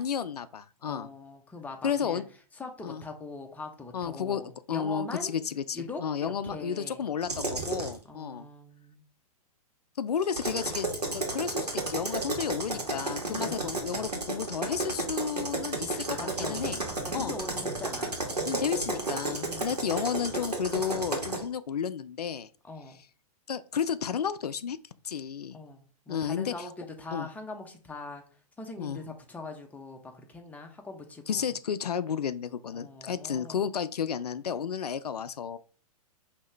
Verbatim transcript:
아니었나 봐. 어. 어, 그 막 그래서 어, 수학도 어, 못하고 과학도 못하고 어, 국어, 영어만 그치 그치 그치. 유독 어, 영어만 유독 조금 올랐던 거고. 어. 어. 그 모르겠어. 걔가 이게 그랬을 수도 있지. 영어가 성적이 오르니까 그 맛에 영어로 공부를 더 했을 수는 있을 것 같기는 해. 어. 좀 재밌으니까. 근데 영어는 좀 그래도 좀 성적 올렸는데. 어. 그러니까 그래도 다른 과목도 열심히 했겠지. 어. 뭐 응, 다른 근데, 과목들도 다 한 어. 과목씩 다 선생님들 어. 다 붙여가지고 막 그렇게 했나? 학원 붙이고. 글쎄 그 잘 모르겠네 그거는. 어. 하여튼 그것까지 기억이 안 나는데 오늘 애가 와서